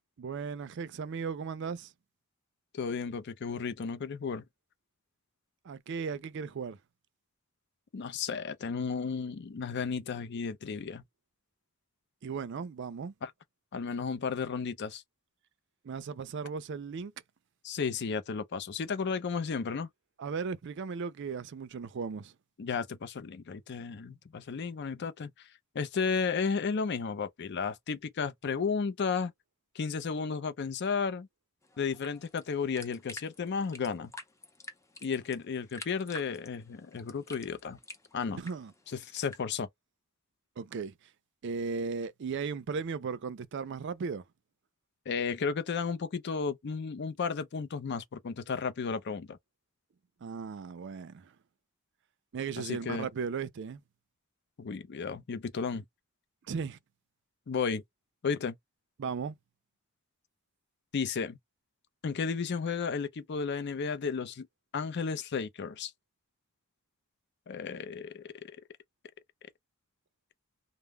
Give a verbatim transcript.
Buenas, Hex, amigo, ¿cómo andás? Todo bien, papi, qué burrito, ¿no querés jugar? ¿A qué, a qué quieres jugar? No sé, tengo un- unas ganitas aquí de trivia. Y bueno, vamos. Al, al menos un par de ronditas. ¿Me vas a pasar vos el link? Sí, sí, ya te lo paso. Sí te acordás como es siempre, ¿no? A ver, explícamelo que hace mucho no jugamos. Ya te paso el link, ahí te, te paso el link, conectate. Este es, es lo mismo, papi. Las típicas preguntas, quince segundos para pensar, de diferentes categorías, y el que acierte más gana. Y el que, y el que pierde es, es bruto e idiota. Ah, no, se, se esforzó. Ok. Eh, ¿y hay un premio por contestar más rápido? Eh, creo que te dan un poquito, un, un par de puntos más por contestar rápido la pregunta. Ah, bueno. Mira que yo soy Así el más que, rápido del oeste, ¿eh? uy, cuidado. Y el pistolón. Sí. Voy. ¿Oíste? Vamos. Dice, ¿en qué división juega el equipo de la N B A de Los Ángeles Lakers? Eh,